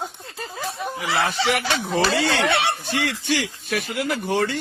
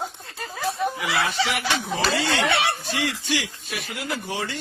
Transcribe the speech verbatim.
লাস্টে একটা ঘড়ি, ছি ছি শেষ পর্যন্ত ঘড়ি।